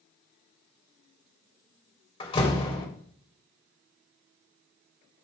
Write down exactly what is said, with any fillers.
(no speech)